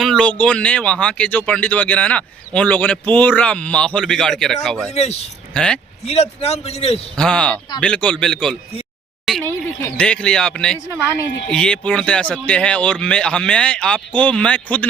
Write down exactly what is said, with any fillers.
उन लोगों ने वहाँ के जो पंडित वगैरह है ना, उन लोगों ने पूरा माहौल बिगाड़ के रखा हुआ है हैं? तीरथ नाम बिजनेस। हाँ बिल्कुल बिल्कुल, देख लिया आपने, ये पूर्णतया सत्य है। और मैं हमें आपको मैं खुद